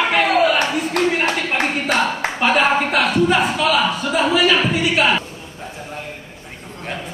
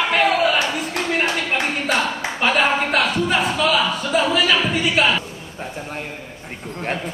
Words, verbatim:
P U adalah diskriminatif bagi kita. Padahal kita sudah sekolah, sudah mengenyam pendidikan.